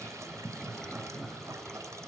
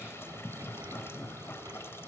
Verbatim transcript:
(no speech)